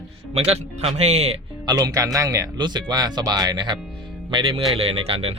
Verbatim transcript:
มันก็ทำให้อารมณ์การนั่งเนี่ยรู้สึกว่าสบายนะครับไม่ได้เมื่อยเลยในการเดิน